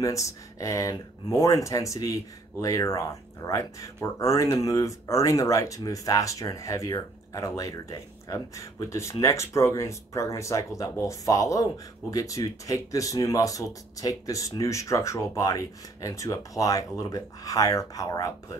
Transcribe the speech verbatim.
and more intensity later on. All right, we're earning the move, earning the right to move faster and heavier at a later date. Okay? With this next programming programming cycle that we'll follow, we'll get to take this new muscle, to take this new structural body, and to apply a little bit higher power output